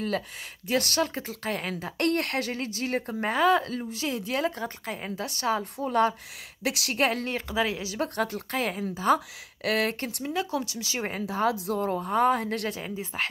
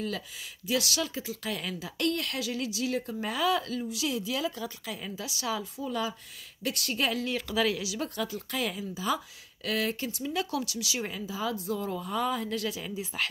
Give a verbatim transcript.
ديال الشال كتلقاي عندها اي حاجه اللي تجي لك مع الوجه ديالك غتلقاي عندها، شال فولار داكشي كاع اللي يقدر يعجبك غتلقاي عندها. آه كنتمنىكم تمشيو عندها تزوروها. هنا جات عندي صاحبتي